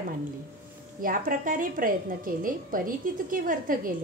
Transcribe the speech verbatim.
मानली. या प्रकारे प्रयत्न केले, परी ती तुके व्यर्थ गेले.